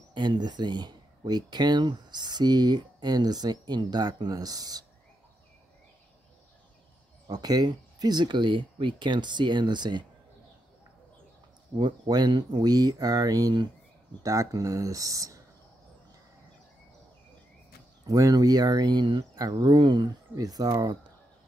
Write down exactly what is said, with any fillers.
anything. We can't see anything in darkness. Okay, physically we can't see anything when we are in darkness. When we are in a room without